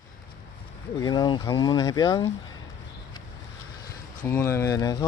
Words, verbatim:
여기는 강문해변, 강문해변에서